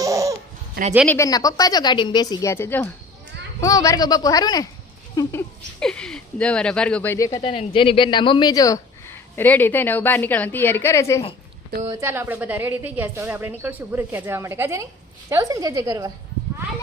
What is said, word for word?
અને જેની બેન ના પપ્પા જો ગાડીમાં બેસી ગયા છે. જો હું ભાર્ગવ બાપુ સારું ને? જો મારા ભાર્ગવભાઈ દેખાતા ને. જેની બેન ના મમ્મી જો રેડી થઈને હવે બહાર નીકળવાની તૈયારી કરે છે. તો ચાલો આપણે બધા રેડી થઈ ગયા તો હવે આપણે નીકળશું ભૂરખિયા જવા માટે. કાજે નહીં જવું છે ને જે જે કરવા?